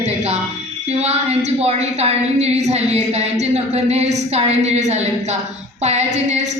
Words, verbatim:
का, किंवा यांची बॉडी काळी निळी झाली आहे का, यांचे नख नेल्स काळे निळे झालेत का, पायाचे नेल्स